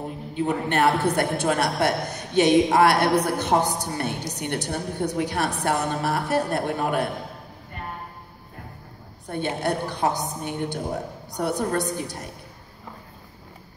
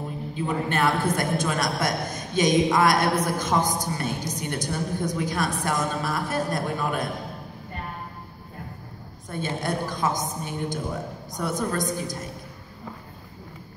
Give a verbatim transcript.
You wouldn't now because they can join up, but yeah, you, I, it was a cost to me to send it to them because we can't sell in a market that we're not in. So yeah, it costs me to do it. So it's a risk you take.